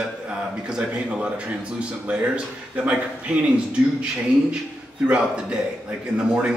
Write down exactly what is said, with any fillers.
Uh, because I paint in a lot of translucent layers, that my paintings do change throughout the day. Like in the morning